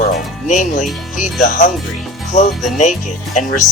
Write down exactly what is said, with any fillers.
world, namely, feed the hungry, clothe the naked, and receive